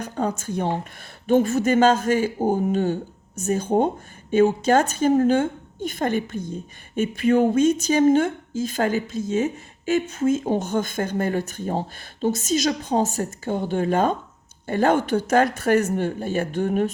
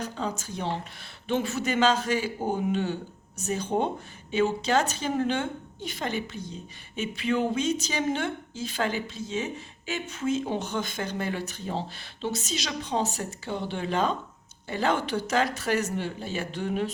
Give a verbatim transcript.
un triangle. Donc vous démarrez au nœud zéro et au quatrième nœud, il fallait plier. Et puis au huitième nœud, il fallait plier. Et puis on refermait le triangle. Donc si je prends cette corde-là, elle a au total treize nœuds. Là, il y a deux nœuds